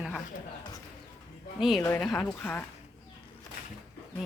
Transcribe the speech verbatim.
นะคะนี่เลยนะคะลูกค้า